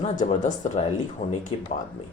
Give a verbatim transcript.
इतना ज़बरदस्त रैली होने के बाद में